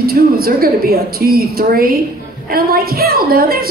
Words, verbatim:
twos are going to be a T three. And I'm like, hell no, there's